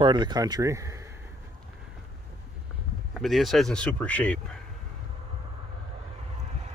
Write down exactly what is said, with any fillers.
part of the country, but the inside's in super shape.